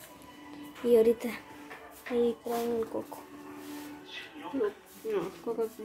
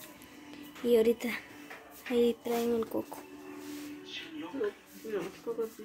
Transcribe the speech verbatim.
Y ahorita ahí traen el coco. No, no, coco.